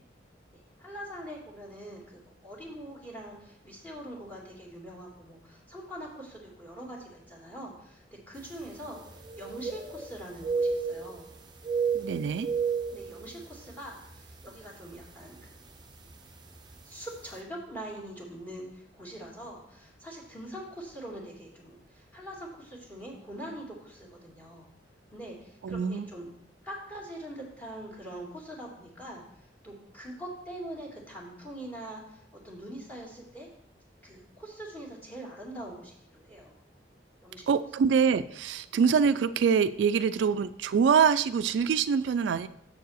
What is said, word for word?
한라산의 보면은 그 어리목이랑 윗세오르고가 되게 유명하고 뭐 성판화 코스도 있고 여러 가지가 있잖아요. 근데 그 중에서 영실 코스라는 곳이 있어요. 네네. 근데 영실 코스가 여기가 좀 약간 숲 절벽 라인이 좀 있는 곳이라서 사실 등산 코스로는 되게 좀 한라산 코스 중에 고난이도 코스거든요. 근데 그렇게 음. 좀 깎아지른 듯한 그런 코스다 보니까 또 그것 때문에 그 단풍이나 어떤 눈이 쌓였을 때 그 코스 중에서 제일 아름다운 곳이기도 해요. 어 근데 등산을 그렇게 얘기를 들어보면 좋아하시고 즐기시는 편은 아니